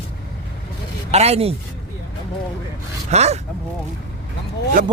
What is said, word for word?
อะไรนี่ลำโพงฮะลำโพงลำโพง